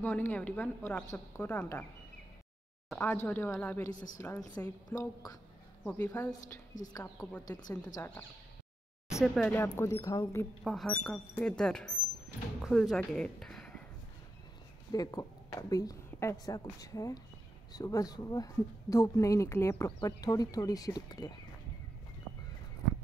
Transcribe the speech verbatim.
Morning everyone और आप सबको राम राम। आज होने वाला मेरी ससुराल से ब्लॉग, वो भी फर्स्ट, जिसका आपको बहुत दिन से इंतजार था। इससे पहले आपको दिखाऊंगी बाहर का वेदर। खुल जा गेट, देखो अभी ऐसा कुछ है। सुबह सुबह धूप नहीं निकली है प्रॉपर, थोड़ी थोड़ी सी निकली है।